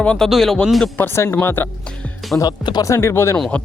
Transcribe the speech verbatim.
ಮಾಡುವಂಥದ್ದು ಎಲ್ಲ ಒಂದು ಪರ್ಸೆಂಟ್ ಮಾತ್ರ, ಒಂದು ಹತ್ತು ಪರ್ಸೆಂಟ್ ಇರ್ಬೋದೇನೋ, ಹತ್ತು